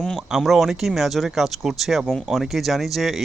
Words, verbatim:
আমরা অনেকেই মেজরে কাজ করছি এবং অনেকেই জানি যে